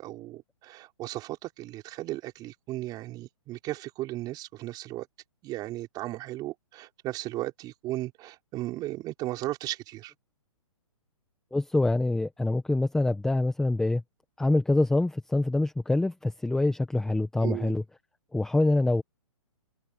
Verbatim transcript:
أو وصفاتك اللي تخلّي الأكل يكون يعني مكفّي كل الناس، وفي نفس الوقت يعني طعمه حلو، في نفس الوقت يكون م أنت ما صرفتش كتير؟ بُص، هو يعني أنا ممكن مثلًا أبدأها مثلًا بإيه، أعمل كذا صنف، الصنف ده مش مكلّف، بس اللي هو إيه، شكله حلو، طعمه إمم. حلو، واحاول إن أنا أنوّع.